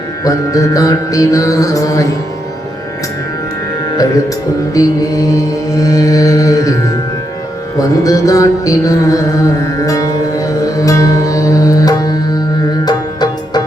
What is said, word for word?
வந்து காட்டினாய் அழுக்குண்டிலே வந்து காட்டினாய்.